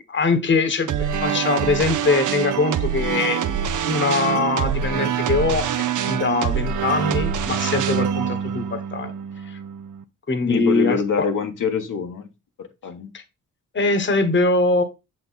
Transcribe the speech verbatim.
Anche, cioè, faccia presente, tenga conto che una dipendente che ho è da venti anni, ma sempre col contratto full part-time. Quindi Mi puoi ricordare quanti ore sono? Eh, sarebbero